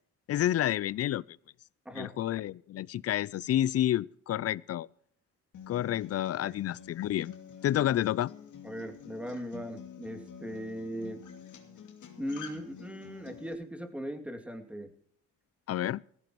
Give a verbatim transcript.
Esa es la de Benélope, pues. El Ajá. juego de la chica esa. Sí, sí, correcto. Correcto, atinaste. Muy bien. Te toca, te toca. A ver, me va, me va. Este... Mm, mm, aquí ya se empieza a poner interesante. A ver.